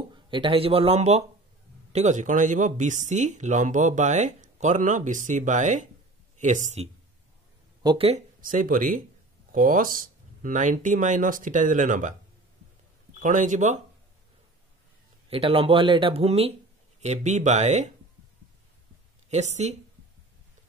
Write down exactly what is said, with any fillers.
एटा है जीवो लंब ठीक अछि कोन है जीवो बीसी लंब बाय कर्ण बीसी बाय एसी ओके सेही परी cos नाइंटी माइनस थीटा देले नबा कोन है जीवो एटा लंब हेले एटा भूमि एबी बाय एसी